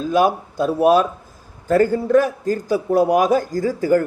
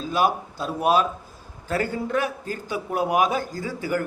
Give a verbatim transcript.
எல்லாம் தருவார். தருகின்ற தீர்த்த குளமாக இது திகழ்.